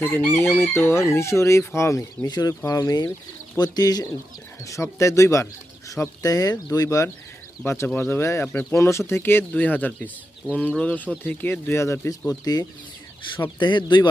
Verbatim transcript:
নিয়মিত মিশরি ফার্মে মিশরি ফার্মে প্রতি সপ্তাহে দুইবার সপ্তাহে দুইবার বাচ্চা পাওয়া যাবে আপনার পনেরোশো থেকে দুই হাজার পিস পনেরোশো থেকে দুই হাজার পিস প্রতি সপ্তাহে দুইবার।